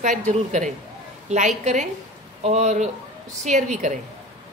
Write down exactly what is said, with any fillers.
Subscribe जरूर करें, like करें और शेयर भी करें।